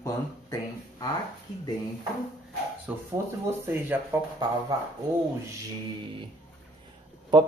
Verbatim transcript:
quanto tem aqui dentro. Se eu fosse você, já popava hoje.